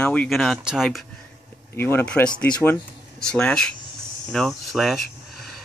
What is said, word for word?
Now we're gonna type, you wanna press this one, slash, you know, slash,